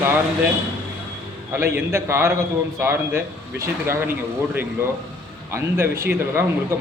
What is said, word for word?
சார்ந்த அல்ல எந்த காரகத்துவம் சார்ந்த விஷயத்துக்காக நீங்கள் ஓடுறீங்களோ அந்த விஷயத்தில் தான் உங்களுக்கு